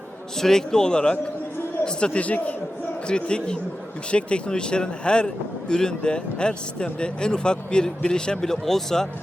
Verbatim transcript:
sürekli olarak stratejik, kritik, yüksek teknoloji içeren her üründe, her sistemde en ufak bir bileşen bile olsa